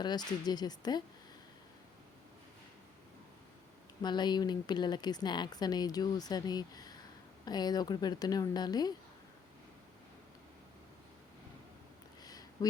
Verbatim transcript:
త్వరగా స్టిచ్ చేసేస్తే మళ్ళీ ఈవినింగ్ పిల్లలకి స్నాక్స్ అని జ్యూస్ అని ఏదో ఒకటి పెడుతూనే ఉండాలి.